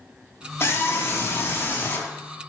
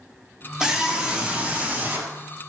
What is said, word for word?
(no speech)